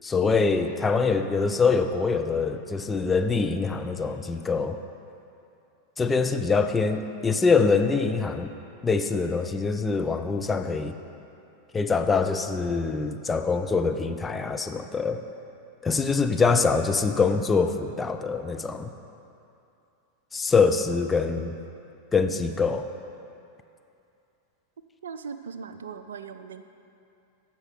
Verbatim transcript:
所谓台湾有有的时候有国有的，就是人力银行那种机构，这边是比较偏，也是有人力银行类似的东西，就是网络上可以可以找到就是找工作的平台啊什么的，可是就是比较少，就是工作辅导的那种设施跟跟机构。像是不是蛮多人会用 Link